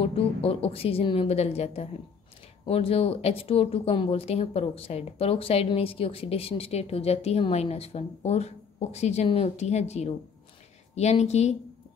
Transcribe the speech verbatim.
O two और oxygen में बदल जाता है। और जो एच टू ओ टू को हम बोलते हैं परोक्साइड। परोक्साइड में इसकी ऑक्सीडेशन स्टेट हो जाती है माइनस वन और ऑक्सीजन में होती है जीरो। यानी कि